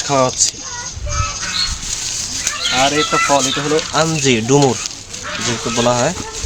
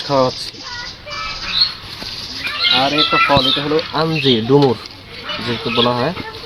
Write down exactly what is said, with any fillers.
খাওয়াচ্ছি। আর একটা ফল, এটা হলো আঞ্জির, ডুমুর যেটা বলা হয়।